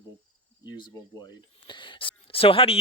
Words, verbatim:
usable blade. So how do you